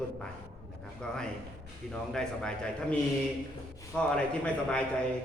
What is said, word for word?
ต้นไปนะครับก็ให้พี่น้องได้สบายใจถ้ามีข้ออะไรที่ไม่สบายใจ